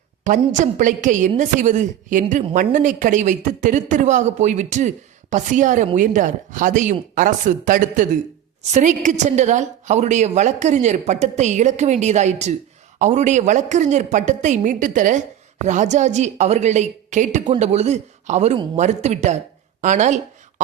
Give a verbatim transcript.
பஞ்சம் பிழைக்க என்ன செய்வது என்று மண்ணெண்ணெய் கடை வைத்து தெரு தெருவாக போய்விட்டு பசியார முயன்றார். அதையும் அரசு தடுத்தது. சிறைக்கு சென்றதால் அவருடைய வழக்கறிஞர் பட்டத்தை இழக்க வேண்டியதாயிற்று. அவருடைய வழக்கறிஞர் பட்டத்தை மீட்டுத்தர ராஜாஜி அவர்களை கேட்டுக்கொண்ட பொழுது அவரும் மறுத்துவிட்டார். ஆனால்